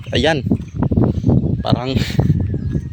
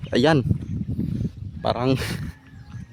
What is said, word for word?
Ayan. Parang